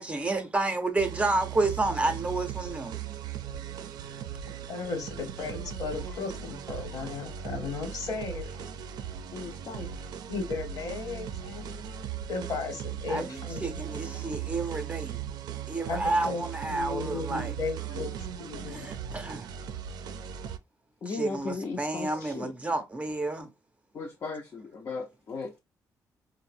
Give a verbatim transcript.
anything with that job quest on, I know it's from them. First, the praise for the Christmas program. I don't know what I'm saying. He's their bags. Their bars. I be checking this shit every day. Every hour on the hour, look like. Checking my spam and my junk mail. Which spicy about? Right.